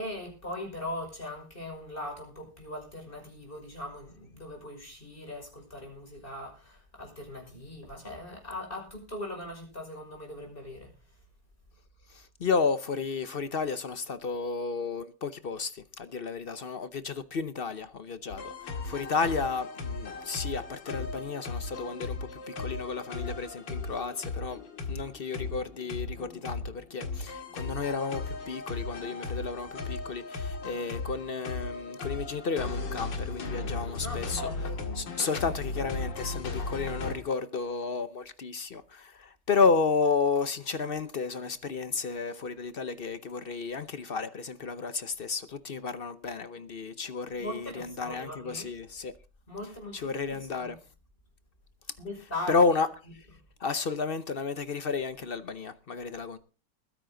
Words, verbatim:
E poi però c'è anche un lato un po' più alternativo, diciamo, dove puoi uscire, ascoltare musica alternativa, cioè ha, ha tutto quello che una città secondo me dovrebbe avere. Io fuori, fuori Italia sono stato in pochi posti, a dire la verità. Sono- ho viaggiato più in Italia, ho viaggiato. Fuori Italia, mh, sì, a parte l'Albania, sono stato quando ero un po' più piccolino con la famiglia, per esempio in Croazia, però non che io ricordi, ricordi tanto, perché quando noi eravamo più piccoli, quando io e mio fratello eravamo più piccoli, eh, con, ehm, con i miei genitori avevamo un camper, quindi viaggiavamo Ah, spesso. vabbè. S- soltanto che chiaramente, essendo piccolino, non ricordo moltissimo. Però sinceramente sono esperienze fuori dall'Italia che, che vorrei anche rifare, per esempio la Croazia stesso. Tutti mi parlano bene, quindi ci vorrei Molte riandare persone anche vanno lì, così, sì, molte ci vorrei moltissime persone. riandare. Però D'estate una, soprattutto. assolutamente una meta che rifarei è anche l'Albania, magari te la conto.